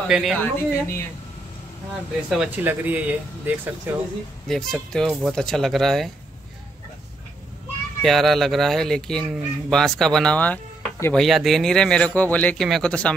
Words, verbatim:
पहनी है। हाँ ड्रेस सब अच्छी लग रही है, ये देख सकते हो देख सकते हो बहुत अच्छा लग रहा है, प्यारा लग रहा है। लेकिन बांस का बना हुआ है, ये भैया दे नहीं रहे मेरे को, बोले कि मेरे को तो